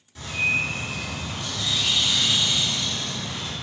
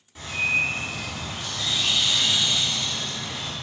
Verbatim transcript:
(no speech)